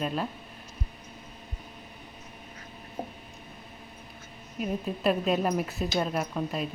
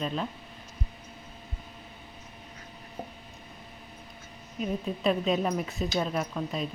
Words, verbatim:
ಇದೆಲ್ಲ ಈ ರೀತಿ ತೆಗೆದೆಲ್ಲ ಮಿಕ್ಸಿ ಜಾರ್ಗೆ ಹಾಕ್ಕೊತಾ ಇದ್ದೀನಿ.